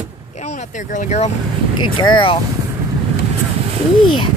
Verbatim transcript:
Get on up there, girly girl. Good girl. Yeah.